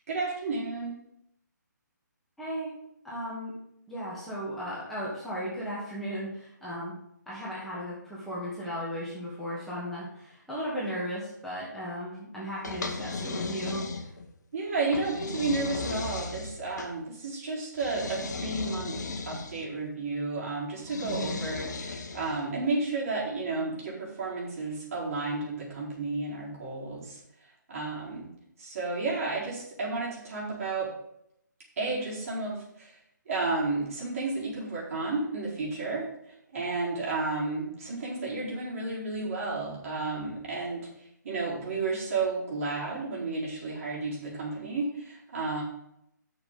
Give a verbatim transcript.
Good afternoon. Hey, um, yeah, so, uh, oh, sorry, good afternoon. Um, I haven't had a performance evaluation before, so I'm uh, a little bit nervous, but um, I'm happy to discuss it with you. Yeah, you don't need to be nervous at all. This um this is just a, a three-month update review, um, just to go over um, and make sure that you know your performance is aligned with the company and our goals. Um, so yeah, I just I wanted to talk about a just some of um, some things that you could work on in the future, and um, some things that you're doing really, really well. Um, and, you know, we were so glad when we initially hired you to the company. Um,